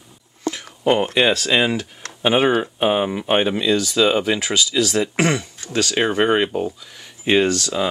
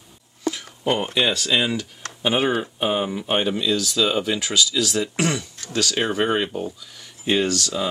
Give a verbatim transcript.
Oh, yes, and another um, item is the, of interest is that this air variable is uh,